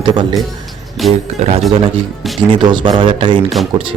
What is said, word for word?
জানতে পারলে যে রাজুদা নাকি দিনে দশ বারো হাজার টাকা ইনকাম করছে।